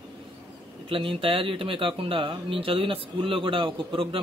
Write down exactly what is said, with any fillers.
ఇట్లా నేను తయారు చేయటమే కాకుండా నేను చదివిన స్కూల్లో కూడా ఒక ప్రోగ్రామ్